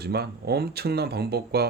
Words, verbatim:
하지만 엄청난 방법과